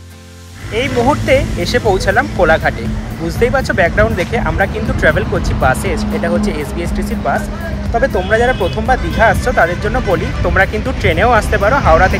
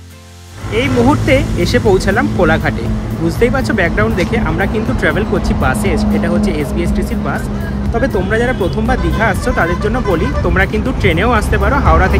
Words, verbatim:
এই মুহূর্তে এসে পৌঁছালাম কোলাঘাটে। বুঝতেই পারছো ব্যাকগ্রাউন্ড দেখে আমরা কিন্তু ট্রাভেল করছি বাসে। এটা হচ্ছে এসবিএসটিসির বাস। তবে তোমরা যারা প্রথমবার দীঘা আসছো তাদের জন্য বলি, তোমরা কিন্তু ট্রেনেও আসতে পারো। হাওড়া থেকে